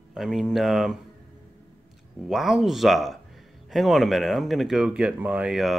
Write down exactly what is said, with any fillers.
I mean, um, wowza. Hang on a minute. I'm going to go get my... Uh,